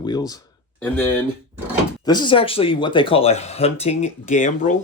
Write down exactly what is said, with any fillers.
wheels. And then this is actually what they call a hunting gambrel.